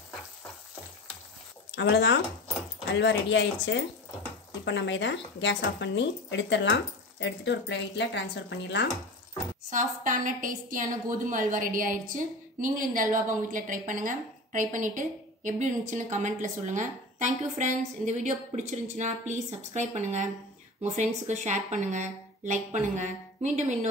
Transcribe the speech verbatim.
அவ்வளோதான், அல்வா ரெடி ஆயிடுச்சு. இப்போ நம்ம இதை கேஸ் ஆஃப் பண்ணி எடுத்துடலாம். எடுத்துகிட்டு ஒரு பிளேட்டில் ட்ரான்ஸ்ஃபர் பண்ணிடலாம். சாஃப்டான டேஸ்டியான கோதுமை அல்வா ரெடி ஆயிடுச்சு. நீங்களும் இந்த அல்வாவை உங்கள் வீட்டில் ட்ரை பண்ணுங்கள். ட்ரை பண்ணிவிட்டு எப்படி இருந்துச்சுன்னு கமெண்ட்டில் சொல்லுங்கள். Thank you friends. இந்த வீடியோ பிடிச்சிருந்துச்சுன்னா ப்ளீஸ் சப்ஸ்கிரைப் பண்ணுங்கள், உங்கள் ஃப்ரெண்ட்ஸுக்கு ஷேர் பண்ணுங்கள், லைக் பண்ணுங்கள். மீண்டும் இன்னும்